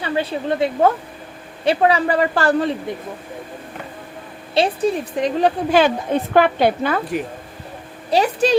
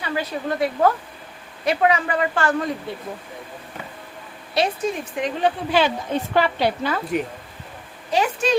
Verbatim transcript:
আমরা সেগুলো দেখবো। এরপর আমরা আবার পালমোলিভ দেখবো। এসটি লিপসের এগুলো কি স্ক্রাব টাইপ না? জি। এসটি